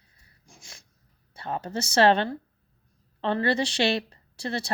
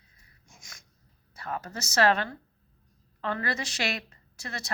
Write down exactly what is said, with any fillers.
top of the seven, under the shape to the top.